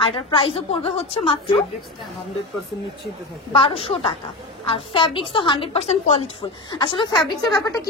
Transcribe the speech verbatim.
আর এটার প্রাইসও পড়বে হচ্ছে মাত্র বারোশো টাকা। আর ফ্যাব্রিক্স তো হান্ড্রেড পার্সেন্ট কোয়ালিটিফুল। আসলে ফ্যাব্রিক্সের ব্যাপারটা